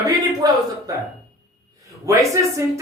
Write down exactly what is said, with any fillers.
कभी नहीं पूरा हो सकता है। वैसे